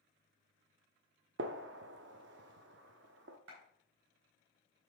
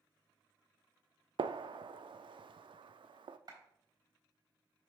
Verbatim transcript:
(no speech)